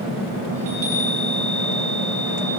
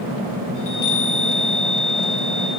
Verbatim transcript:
(no speech)